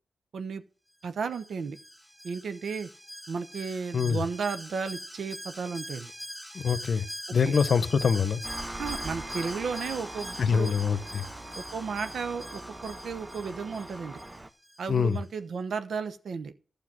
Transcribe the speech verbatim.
కొన్ని పదాలుంటాయండి. ఏంటంటే, మనకి హ్మ్. ద్వంద్వ అర్థాలిచ్చే పదాలుంటాయండి. ఓకే. ఓకే. దేంట్లో సంస్కృతంలోనా? ఆ! మన తెలుగులోనే ఒకొ ఇప్పుడు తెలుగులో ఓకే. ఒక్కో మాట ఒక్కొక్కరికి ఒక్కో విధంగా ఉంటదండి. అప్పుడు హ్మ్. మనకి ద్వందార్థాలిస్తాయండి.